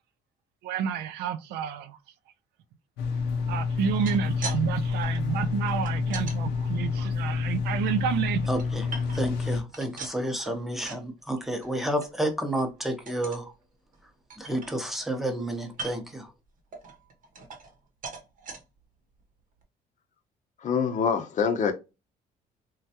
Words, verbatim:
when I have uh, a few minutes at that time, but now I can't talk. Please, uh, I, I will come later. Okay, thank you. Thank you for your submission. Okay, we have Econaut take you three to seven minutes. Thank you. Oh, wow, thank you.